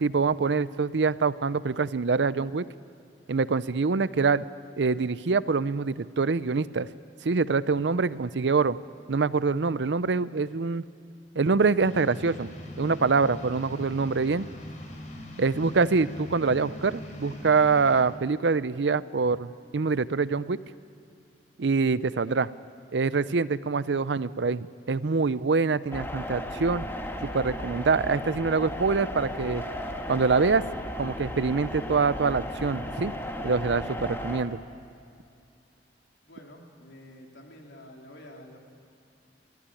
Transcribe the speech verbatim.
Tipo, vamos a poner, estos días estaba buscando películas similares a John Wick y me conseguí una que era eh, dirigida por los mismos directores y guionistas. Sí, se trata de un hombre que consigue oro. No me acuerdo el nombre. El nombre es, es un... El nombre es hasta gracioso. Es una palabra, pero no me acuerdo el nombre bien. Es, busca así, tú cuando la vayas a buscar, busca películas dirigidas por mismo director de John Wick y te saldrá. Es reciente, es como hace dos años por ahí. Es muy buena, tiene bastante acción, súper recomendada. A esta sí no le hago spoilers para que cuando la veas, como que experimente toda, toda la acción, ¿sí? Pero se la súper recomiendo.